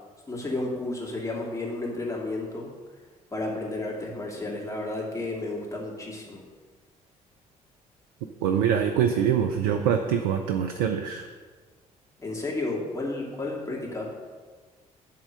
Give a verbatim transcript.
no sería un curso, sería más bien un entrenamiento para aprender artes marciales. La verdad que me gusta muchísimo. Pues mira, ahí coincidimos. Yo practico artes marciales. ¿En serio? ¿Cuál, cuál practicas?